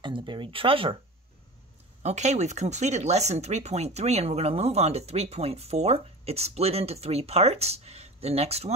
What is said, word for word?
and the buried treasure. Okay, we've completed lesson three point three, and we're going to move on to three point four. It's split into three parts. The next one